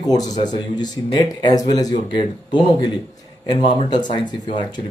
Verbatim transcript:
courses है sir UGC net as well as your gate दोनों के लिए environmental science if you are actually